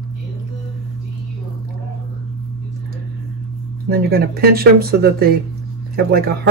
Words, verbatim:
And then you're going to pinch them so that they have like a heart.